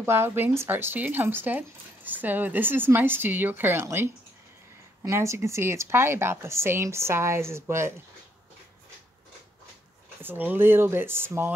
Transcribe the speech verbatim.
Wild Wings Art Studio Homestead. So this is my studio currently, and as you can see, it's probably about the same size as what it's a little bit smaller.